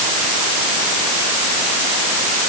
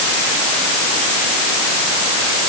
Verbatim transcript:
(no speech)